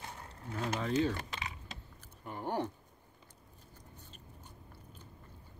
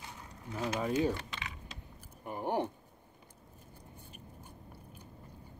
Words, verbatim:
Not that either. So